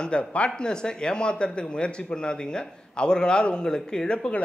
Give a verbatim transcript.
அந்த பார்ட்னர்ஸை ஏமாத்துறதுக்கு முயற்சி பண்ணாதீங்க. அவர்களால் உங்களுக்கு இழப்புகள்